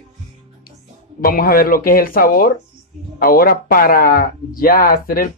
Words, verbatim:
Vamos a ver lo que es el sabor. Ahora, para ya hacer el